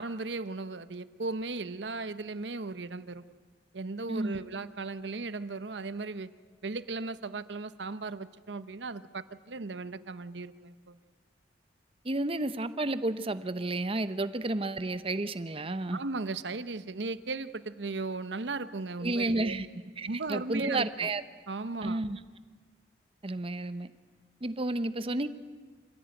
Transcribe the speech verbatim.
பாரம்பரிய உணவு. அது எப்பவுமே எல்லா இதுலயுமே ஒரு இடம்பெறும். எந்த ஒரு ம். விழா காலங்கள்லயும் இடம்பெறும். அதேமாரி வெ வெள்ளிக்கிழமை, செவ்வாய்க்கிழமை சாம்பார் வச்சுட்டோம் அப்டின்னா, அதுக்கு பக்கத்துல இந்த வெண்டைக்கா மண்டி இருக்கும் எப்பவுமே. இது வந்து இந்த சாப்பாட்ல போட்டு சாப்பிடுறது இல்லையா? இது தொட்டுக்கிற மாதிரி சைட் டிஷ்ங்களா? ஆமாங்க. சைட் டிஷ் நீங்க கேள்விப்பட்டதில்லையோ? நல்லாருக்குங்க இல்ல, இல்ல. உண்மையிலேயே. ரொம்ப இல்ல புது அருமையா இருக்கும். வார்த்தையா இருக்கு. ஆமா. ஆ. அருமை, அருமை. இப்போ நீங்க இப்ப சொன்னீங்க